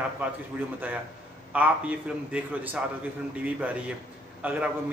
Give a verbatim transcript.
आपको आज की इस वीडियो में बताया। आप ये फिल्म देख लो, जैसे आजकल की फिल्म टीवी पे आ रही है। अगर आपको